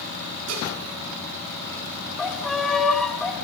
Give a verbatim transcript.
(no speech)